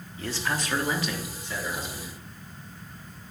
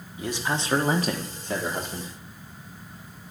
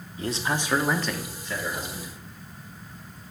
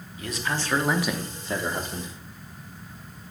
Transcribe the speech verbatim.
Is past relenting, said her husband.